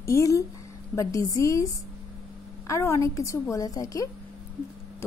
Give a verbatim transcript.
ইল বা ডিজিজ আরো অনেক কিছু বলে থাকি।